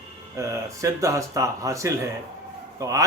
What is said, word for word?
सिद्ध हस्ता हासिल है। तो आज